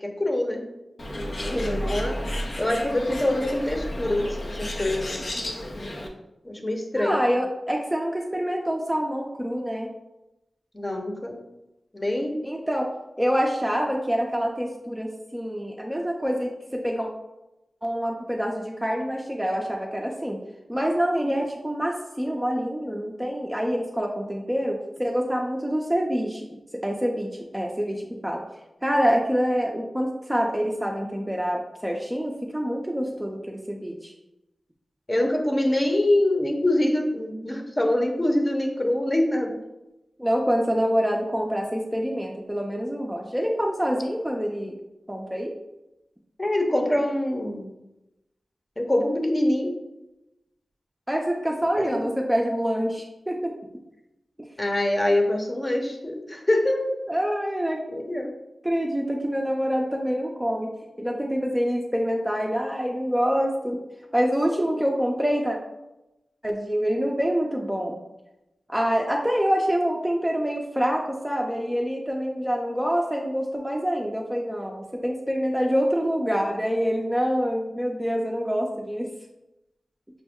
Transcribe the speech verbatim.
que é cru, né? Eu acho que eu fico falando com textura, essas coisas. Eu acho meio estranho. Ah, eu... é que você nunca experimentou o salmão cru, né? Não, nunca. Nem. Então, eu achava que era aquela textura assim, a mesma coisa que você pegar um, um pedaço de carne e mastigar. Eu achava que era assim. Mas não, ele é tipo macio, molinho, não tem. Aí eles colocam tempero. Você ia gostar muito do ceviche. É ceviche, é ceviche que fala. Cara, aquilo é. Quando sabe, eles sabem temperar certinho, fica muito gostoso aquele ceviche. Eu nunca comi nem, nem cozido, salmão nem cozido, nem cru, nem nada. Não, quando seu namorado comprar, você experimenta, pelo menos o Roger. Ele come sozinho quando ele compra aí? É, ele compra um. Ele compra um pequenininho. Aí você fica só olhando, você pede um lanche. Ai, aí eu peço um lanche. Ai, não acredito que meu namorado também não come. Eu já tentei fazer ele experimentar, ele, ai, não gosto. Mas o último que eu comprei, tadinho, ele não veio muito bom. Ah, até eu achei um tempero meio fraco, sabe? Aí ele também já não gosta, ele não gostou mais ainda. Eu falei, não, você tem que experimentar de outro lugar. Aí ele, não, meu Deus, eu não gosto disso.